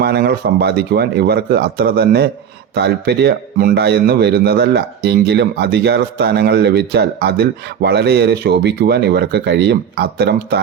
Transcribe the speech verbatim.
മാനങ്ങൾ സമ്പാദിക്കുവാൻ ഇവർക്ക് അത്ര തന്നെ താല്പര്യമുണ്ടായെന്ന് വരുന്നതല്ല. എങ്കിലും അധികാര സ്ഥാനങ്ങൾ ലഭിച്ചാൽ അതിൽ വളരെയേറെ ശോഭിക്കുവാൻ ഇവർക്ക് കഴിയും. അത്തരം സ്ഥാന